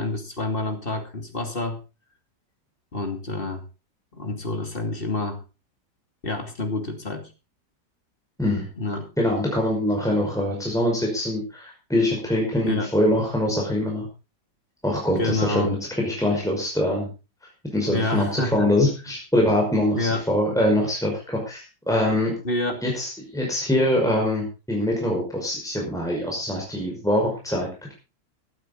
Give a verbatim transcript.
ein bis zweimal am Tag ins Wasser und, äh und so. Das ist eigentlich immer ja, ist 'ne gute Zeit. Mhm. Ja. Genau, da kann man nachher noch, äh, zusammensitzen, Bierchen trinken, Ja. Feuer machen, was auch immer, ne? Ach Gott, das ist ja schon Genau. jetzt kriege ich gleich Lust, äh, mit dem Surfen Ja. anzufangen, das oder überhaupt mal nach Ja. Südafr äh, nach Südafrika. Ähm, Ja. jetzt jetzt hier, ähm, in Mitteleuropa, es ist ja Mai, also das heißt die Warmzeit